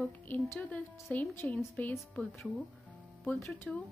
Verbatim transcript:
hook into the same chain space, pull through, pull through two,